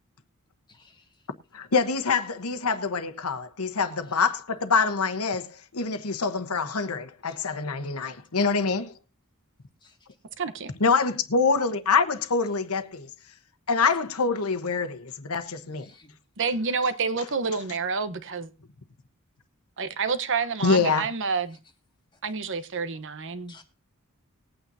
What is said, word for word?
Yeah, these have the, these have the, what do you call it? These have the box, but the bottom line is, even if you sold them for a hundred at seven ninety-nine, you know what I mean? That's kind of cute. No, I would totally, I would totally get these, and I would totally wear these, but that's just me. They, you know what? They look a little narrow because, like, I will try them on. Yeah. I'm a, I'm usually thirty-nine.